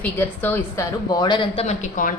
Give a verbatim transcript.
Figures తో ఇస్తారు. Border అంతా మనకి కాంట్రాస్ట్